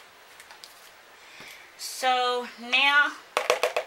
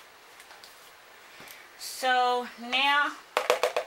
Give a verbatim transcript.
So now